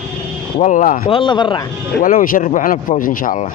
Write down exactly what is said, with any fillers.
والله والله برا ولو يشرف وحنا بفوز ان شاء الله.